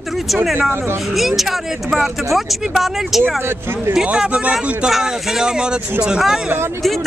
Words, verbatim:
Դրություն են անում, ինչ ար էդ մարդը, ոչ մի բան էլ չի արել, դիտավորել, այո,